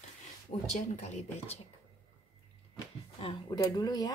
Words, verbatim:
Hujan kali becek. Nah, udah dulu ya.